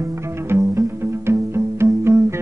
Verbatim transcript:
(no speech)